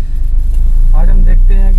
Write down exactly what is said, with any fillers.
आज हम देखते हैं